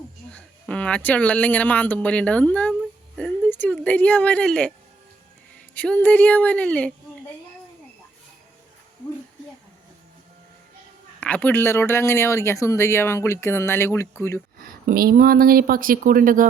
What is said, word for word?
ആ ചെള്ളെല്ലാം ഇങ്ങനെ മാന്തും പോലെ ഉണ്ട്. അതെന്താന്ന്? എന്ത് സുന്ദരിയാവാനല്ലേ? സുന്ദരിയാവാനല്ലേ? ആ പിള്ളേരോട് അങ്ങനെയാ പറയാ സുന്ദരിയാവാൻ കുളിക്കുന്ന, എന്നാലേ കുളിക്കൂലു. മീമ വന്നെങ്കിൽ പക്ഷിക്കൂടിൻ്റെ